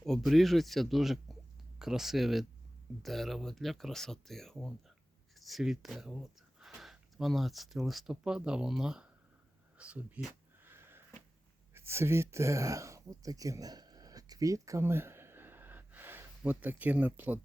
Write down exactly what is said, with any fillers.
обріжеться, дуже красиве дерево для красоти. Вон цвіте. От. дванадцятого листопада вона собі цвіте от такими квітками, от такими плодами.